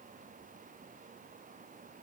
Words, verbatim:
(no speech)